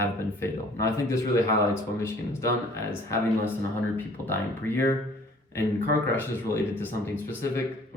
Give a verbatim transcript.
have been fatal. Now, I think this really highlights what Michigan has done as having less than one hundred people dying per year, and car crashes related to something specific